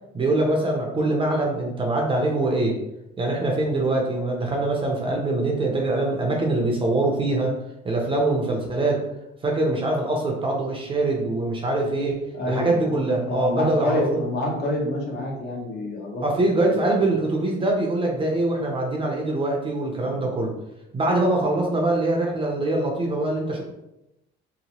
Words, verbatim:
بيقول لك مثلا كل معلم انت معدي عليه هو ايه. يعني احنا فين دلوقتي؟ دخلنا مثلا في قلب مدينه الانتاج الاعلامي، الاماكن اللي بيصوروا فيها الافلام والمسلسلات. فاكر مش عارف القصر بتاع الضوء الشارد ومش عارف ايه الحاجات ايوه. دي كلها، اه ومعاك بداوا جايد يحفروا. ومعاك جايد ماشي معاك يعني اه بيعرفك. في جايد في قلب الاتوبيس ده بيقول لك ده ايه واحنا معديين على ايه دلوقتي والكلام ده كله. بعد بقى ما خلصنا بقى اللي هي الرحله اللي هي اللطيفه بقى اللي انت